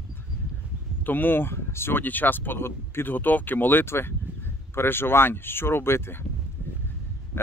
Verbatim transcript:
Тому сьогодні час підготовки, молитви, переживань, що робити.